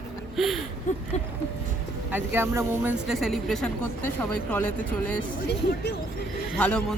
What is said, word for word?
আজকে আমরা women's day celebration করতে সবাই ট্রলেতে চলে এসেছি, ভালো মন্দ